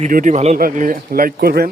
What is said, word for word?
ভিডিওটি ভালো লাগলে লাইক করবেন।